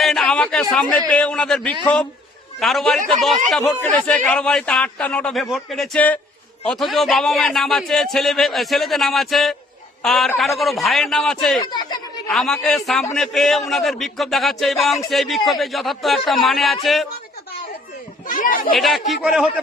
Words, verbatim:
আমাকে সামনে পেয়ে ওনাদের বিক্ষোভ, কারো বাড়িতে দশটা ভোট কেটেছে, কারো বাড়িতে আটটা নটা ভোট কেটেছে, অথচ বাবা মায়ের নাম আছে, ছেলে ছেলেদের নাম আছে, আর কারো কারো ভাইয়ের নাম আছে। আমাকে সামনে পেয়ে ওনাদের বিক্ষোভ দেখাচ্ছে এবং সেই বিক্ষোভে যথার্থ একটা মানে আছে। এটা কি করে হতে